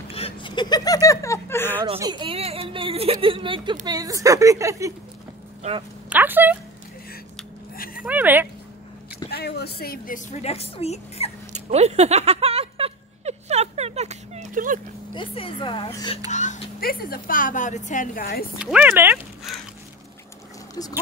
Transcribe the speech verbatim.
She ate it and they didn't make a face. uh, actually, wait a minute. I will save this for next week. It's not for next week. Look. This is a this is a five out of ten, guys. Wait a minute. Just